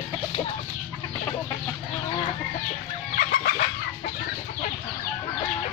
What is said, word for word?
(no speech)